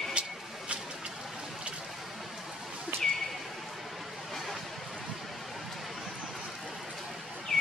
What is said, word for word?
(no speech)